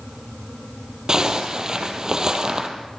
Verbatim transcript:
(no speech)